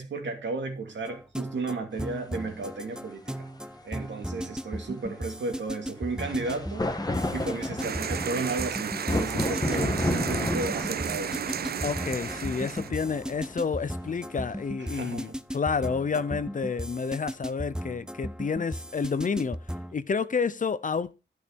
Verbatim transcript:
es porque acabo de cursar justo una materia de mercadotecnia política. Entonces estoy súper fresco de todo eso. Fui un candidato y por mis estrategias fueron algo así. Ok, sí, eso tiene, eso explica y, y claro, obviamente me deja saber que, que tienes el dominio. Y creo que eso, aun